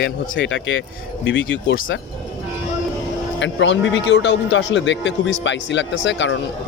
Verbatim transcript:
দেন হচ্ছে এটাকে বিবিকিউ করছে। অ্যান্ড প্রন বিবিকিউটাও কিন্তু আসলে দেখতে খুবই স্পাইসি লাগতেছে, কারণ